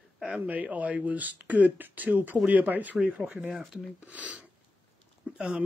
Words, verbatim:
and mate, I was good till probably about three o'clock in the afternoon. Um,